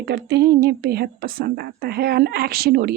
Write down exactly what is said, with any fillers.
करते हैं, इन्हें बेहद पसंद आता है। An action oriented